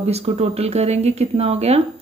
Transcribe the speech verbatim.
अब इसको टोटल करेंगे, कितना हो गया